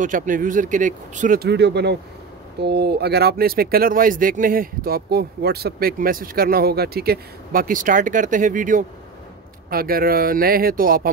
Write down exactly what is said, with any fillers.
सोचा अपने यूज़र के लिए खूबसूरत वीडियो बनाऊं। तो अगर आपने इसमें कलर वाइज देखने हैं तो आपको व्हाट्सएप पे एक मैसेज करना होगा, ठीक है। बाकी स्टार्ट करते हैं वीडियो। अगर नए हैं तो आप